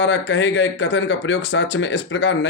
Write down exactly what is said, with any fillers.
द्वारा कहे गए कथन का प्रयोग साक्ष्य में इस प्रकार नहीं